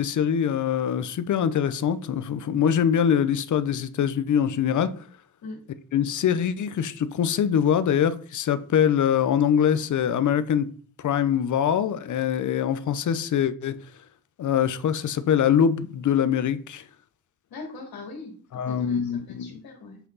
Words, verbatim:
Des séries euh, super intéressantes. Faut- faut- Moi, j'aime bien le- l'histoire des États-Unis en général. Mm. Et une série que je te conseille de voir d'ailleurs, qui s'appelle euh, en anglais c'est American Prime Val, et, et en français c'est, euh, je crois que ça s'appelle À l'aube de l'Amérique. D'accord, ah oui, ah ben, ça, ça peut être Euh, super, ouais.